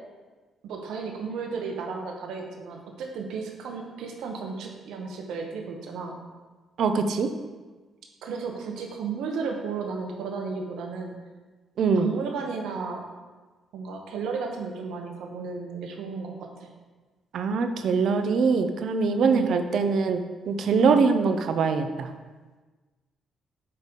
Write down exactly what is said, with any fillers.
뭐 당연히 건물들이 나라마다 다르겠지만 어쨌든 비슷한 비슷한 건축 양식을 띠고 있잖아. 어, 그치? 그래서 굳이 건물들을 보러 나는 돌아다니기보다는 응. 박물관이나 뭔가 갤러리 같은 데 좀 많이 가보는 게 좋은 것 같아. 아, 갤러리? 그러면 이번에 갈 응. 때는 갤러리 한번 가봐야겠다.